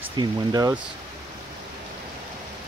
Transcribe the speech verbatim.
sixteen windows.